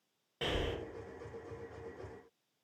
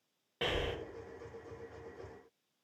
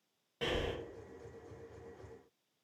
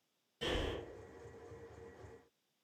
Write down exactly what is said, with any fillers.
(no speech)